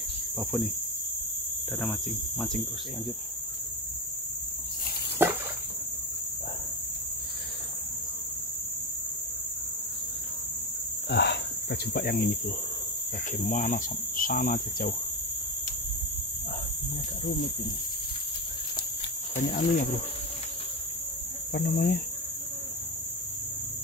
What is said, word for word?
Babon nih. Ada mancing, mancing terus. Lanjut. Ah, kita jumpa yang ini tuh. Bagaimana sana aja jauh. Ah, ini agak rumit ini. Banyak anunya bro. Apa namanya?